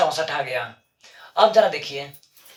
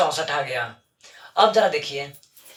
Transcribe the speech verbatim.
चौसठ आ गया। अब जरा देखिए